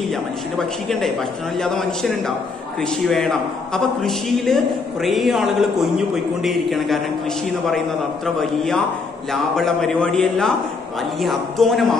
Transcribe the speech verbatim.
ഇല്ല, മനുഷ്യന് ഭക്ഷിക്കണ്ടേ, ഭക്ഷണമില്ലാതെ മനുഷ്യനുണ്ടാവും, കൃഷി വേണം. അപ്പൊ കൃഷിയില് കുറെ ആളുകൾ കൊഴിഞ്ഞു പോയിക്കൊണ്ടേയിരിക്കണം. കാരണം കൃഷി എന്ന് പറയുന്നത് അത്ര വലിയ ലാഭമുള്ള പരിപാടിയല്ല, വലിയ അധ്വാനമാണ്.